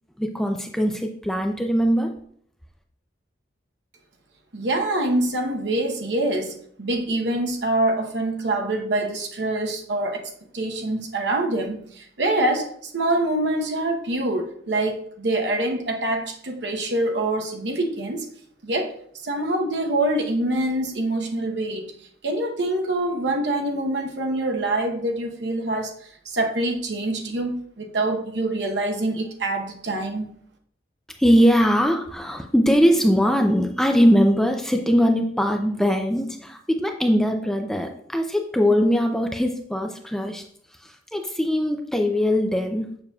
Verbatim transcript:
we consequently plan to remember? Yeah, in some ways, yes. Big events are often clouded by the stress or expectations around them, whereas small moments are pure, like they aren't attached to pressure or significance, yet somehow they hold immense emotional weight. Can you think of one tiny moment from your life that you feel has subtly changed you without you realizing it at the time? Yeah, there is one. I remember sitting on a park bench with my younger brother as he told me about his first crush. It seemed trivial then,